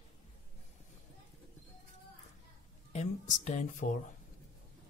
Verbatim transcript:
M stand for